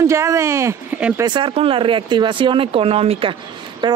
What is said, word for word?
Ya de empezar con la reactivación económica.